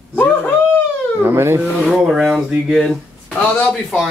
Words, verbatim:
How many? Roll arounds do you get? Oh, that'll be fine.